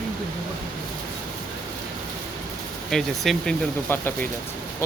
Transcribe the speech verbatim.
এই যে সেম প্রিন্টের দোপাট্টা পেয়ে যাচ্ছে।